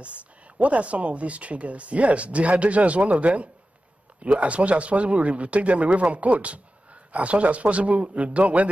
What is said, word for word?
What are some of these triggers? Yes, dehydration is one of them. You, as much as possible, you take them away from cold. As much as possible, you don't when they